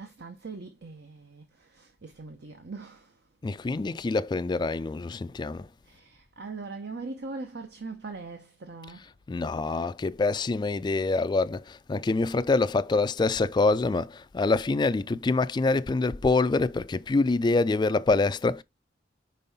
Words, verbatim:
la stanza è lì e, e stiamo litigando. E quindi chi la prenderà in uso? Sentiamo. Allora, mio marito vuole farci una palestra. No, che pessima idea, guarda, anche mio fratello ha fatto la stessa cosa, ma alla fine è lì tutti i macchinari a prendere polvere perché più l'idea di avere la palestra